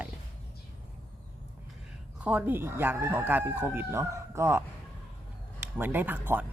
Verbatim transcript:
ข้อดีอีกอย่างหนึ่งของการเป็นโควิดเนาะก็เหมือนได้พักผ่อน